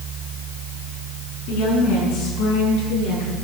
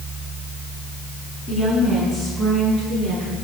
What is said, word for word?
The young man sprang to the entrance.